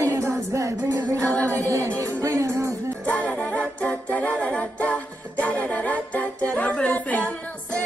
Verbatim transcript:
Bring it bounce back, bring it, bring it bounce back, bring it bounce back. Da da da da da da da da da da da da da da da.